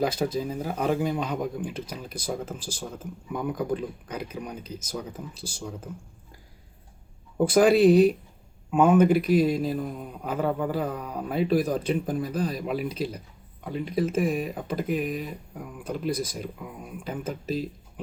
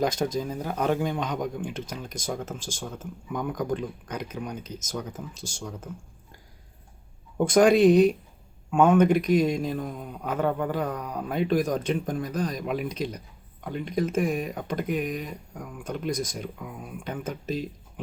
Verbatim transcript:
లాస్టర్ జైనేంద్ర ఆరోగ్యమే మహాభాగ్యం యూట్యూబ్ ఛానల్కి స్వాగతం సుస్వాగతం. మామ కబుర్లు కార్యక్రమానికి స్వాగతం సుస్వాగతం. ఒకసారి మామ దగ్గరికి నేను ఆదరాపాదరా నైట్ ఏదో అర్జెంట్ పని మీద వాళ్ళ ఇంటికి వెళ్ళాను. వాళ్ళ ఇంటికి వెళ్తే అప్పటికే తలుపులు వేసేసారు. Ten thirty